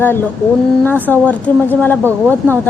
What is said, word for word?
झालं उन्हासावरती म्हणजे मला बघवत नव्हता.